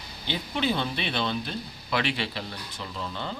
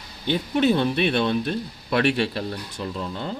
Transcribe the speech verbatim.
எப்படி வந்து இதை வந்து படிக கல்லுன்னு சொல்கிறோன்னா,